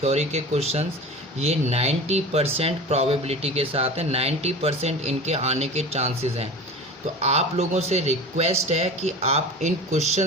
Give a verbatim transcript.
Theory के questions ये नब्बे परसेंट प्रोबेबिलिटी के साथ है, नब्बे परसेंट इनके आने के चांसेस हैं। तो आप लोगों से रिक्वेस्ट है कि आप इन क्वेश्चन